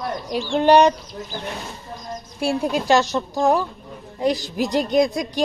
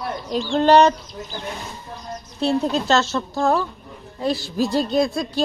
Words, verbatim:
এগুলা তিন থেকে চার সপ্তাহ এই ভিজে গিয়েছে। কি